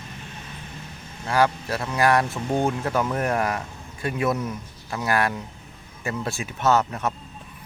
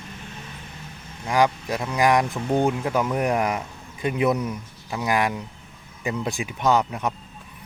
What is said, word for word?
นะครับจะทำงานสมบูรณ์ก็ต่อเมื่อเครื่องยนต์ทำงานเต็มประสิทธิภาพนะครับ